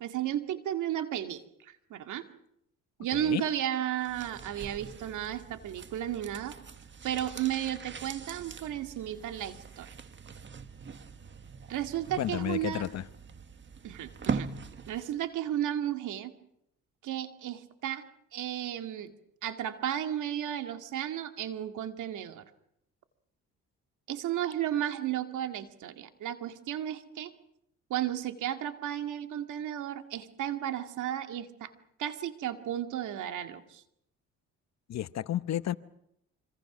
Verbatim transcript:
Me salió un TikTok de una película, ¿verdad? Yo okay. nunca había, había visto nada de esta película ni nada, pero medio te cuentan por encimita la historia. Resulta Cuéntame que es de una... qué trata. Uh-huh, uh-huh. Resulta que es una mujer que está eh, atrapada en medio del océano en un contenedor. Eso no es lo más loco de la historia. La cuestión es que cuando se queda atrapada en el contenedor, está embarazada y está casi que a punto de dar a luz. Y está completamente